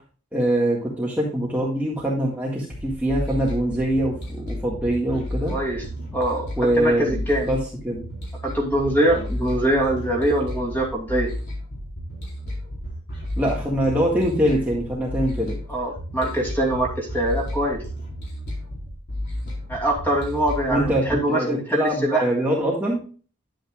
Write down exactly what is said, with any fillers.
آه كنت بشارك في البطولات دي، وخدنا مراكز كتير فيها، خدنا برونزية وف- وفضية وكده. كويس. اه، خدت مركز الكام؟ وبس كده. خدت البرونزية البرونزية الذهبية ولا البرونزية الفضية؟ لا، خدنا اللي هو تاني تالت، يعني خدنا تاني تالت. اه، مركز تاني ومركز تاني، لا كويس. اكتر النوع ب- وانت يعني بتحبه، كنت مثلا بتحب بتلعب السباحة؟ رياضة اصلا؟